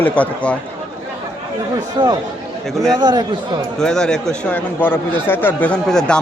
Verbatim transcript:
কত কয় একুশশো এগুলো দুই হাজার একুশশো দুই হাজার একুশশো এখন বড় পিসের চাই তো বেতন পিসের দাম